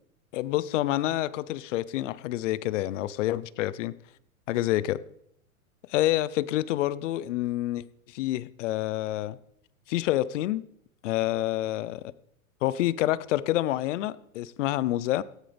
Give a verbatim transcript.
بص، هو معناها قاتل الشياطين او حاجه زي كده يعني، او صياد الشياطين، حاجه زي كده. هي فكرته برضو ان فيه آه في شياطين. آه هو في كاركتر كده معينه اسمها موزان.